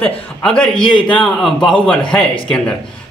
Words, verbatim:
तो अगर ये इतना बाहुबल है इसके अंदर